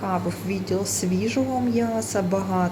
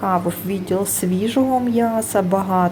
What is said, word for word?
Цікавих відео свіжого м'яса багато.